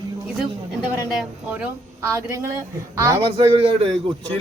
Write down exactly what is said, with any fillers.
ഇത് എന്താ പറയണ്ടേ, ഓരോ ആഗ്രഹങ്ങള്